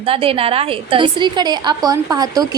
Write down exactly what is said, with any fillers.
देणार आहे. तर दुसरीकडे आपण पाहतो की